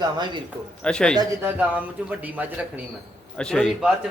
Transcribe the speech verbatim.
ਗਾਵਾਂ ਹੀ ਵੀਰ ਕੋ ਅੱਛਾ ਜੀ ਜਿੱਦਾਂ ਗਾਵਾਂ ਵਿੱਚ ਵੱਡੀ ਮੱਝ ਰੱਖਣੀ ਮੈਂ ਅੱਛਾ ਜੀ ਬਾਅਦ ਚ